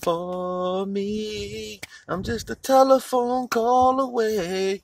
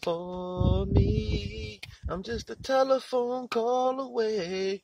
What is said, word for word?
for me. I'm just a telephone call away.